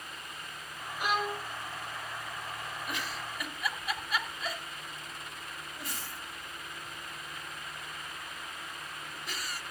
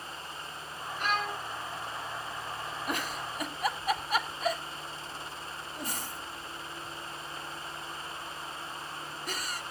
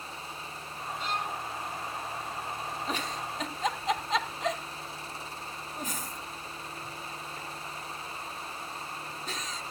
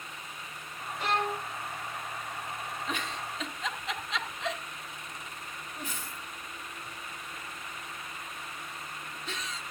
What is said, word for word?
(no speech)